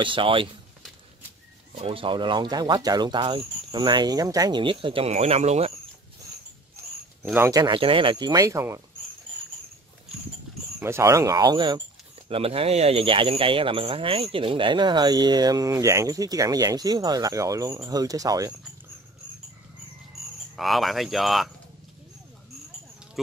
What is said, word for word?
Xoài. Ôi xoài là lon trái quá trời luôn ta ơi. Hôm nay ngắm trái nhiều nhất trong mỗi năm luôn á. Lon trái nào trái nấy là chỉ mấy không à. Mà xoài nó ngộ cái là mình thấy dài dài trên cây là mình phải hái, chứ đừng để nó hơi vàng chút xíu, chỉ cần nó vàng chút xíu thôi là rồi luôn, hư trái xoài á. Đó bạn thấy chưa?